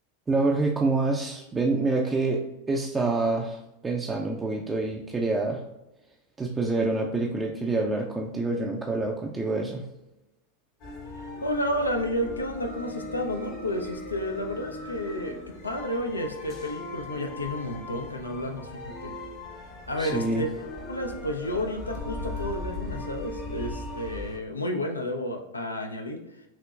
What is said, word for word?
Hola Jorge, ¿cómo vas? Ven, mira que estaba pensando un poquito y quería, después de ver una película, quería hablar contigo. Yo nunca he hablado contigo de eso. Hola, hola Miguel, ¿qué onda? ¿Cómo has estado? No, pues este, la verdad es que, que padre, oye, este, películas, no, ya tiene un montón que no hablamos, fíjate. A ver, este, Sí, películas, pues yo ahorita justo acabo de ver una, ¿sabes? Este, muy buena, debo a- añadir.